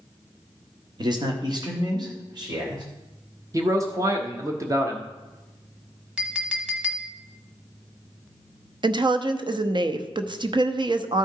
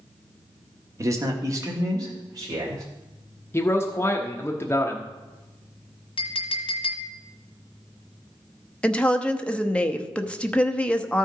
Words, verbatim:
It is not Eastern news? she asked. He rose quietly and looked about him. Intelligence is a knave, but stupidity is honest.